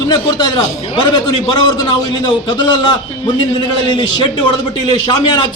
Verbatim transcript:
ಸುಮ್ಮನೆ ಕೂರ್ತಾ ಇದ್ರ ಬರಬೇಕು, ನೀವು ಬರೋವರೆಗೂ ನಾವು ಇಲ್ಲಿಂದ ಕದಲಲ್ಲ. ಮುಂದಿನ ದಿನಗಳಲ್ಲಿ ಇಲ್ಲಿ ಶೆಡ್ ಹೊಡೆದ್ಬಿಟ್ಟು ಇಲ್ಲಿ ಶಾಮಿಯಾನ